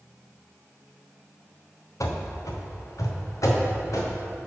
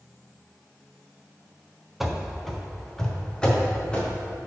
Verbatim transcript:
(no speech)